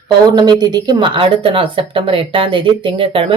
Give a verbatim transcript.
பௌர்ணமி திதிக்கு அடுத்த நாள் செப்டம்பர் எட்டாம் தேதி திங்கட்கிழமை